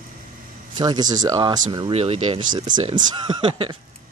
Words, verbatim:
I feel like this is awesome and really dangerous at the same time.